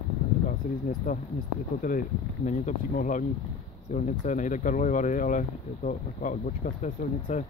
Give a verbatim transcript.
Kásry z města, je to tedy, není to přímo hlavní silnice, nejde Karlovy Vary, ale je to taková odbočka z té silnice.